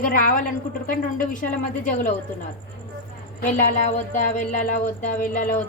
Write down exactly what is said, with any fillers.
దగ్గర రావాలనుకుంటారు కానీ రెండు విషయాల మధ్య జగలు అవుతున్నారు. వెళ్ళాలా వద్దా వెళ్ళాలా వద్దా వెళ్ళాలా వద్దా